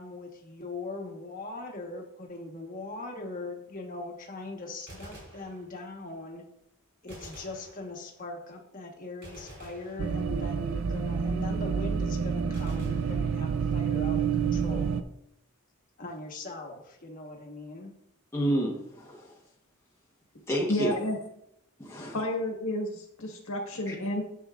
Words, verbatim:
with your water, putting water, you know, trying to stuff them down, it's just going to spark up that Aries fire, and then you're gonna, and then the wind is going to come, and you're going to have a fire out of control on yourself, you know what I mean? Mm. Thank you. Yeah, fire is destruction and